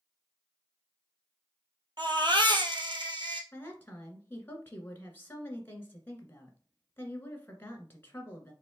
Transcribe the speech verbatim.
By that time, he hoped he would have so many things to think about that he would have forgotten to trouble about